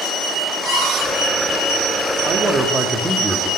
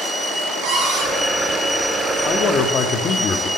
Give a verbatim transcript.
I wonder if I could meet your